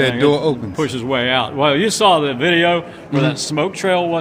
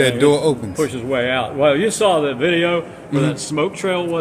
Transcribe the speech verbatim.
The door opens. Pushes way out. Well, you saw the video where mm-hmm. that smoke trail was.